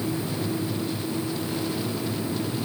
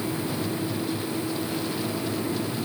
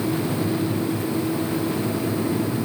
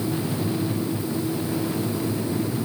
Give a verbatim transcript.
(no speech)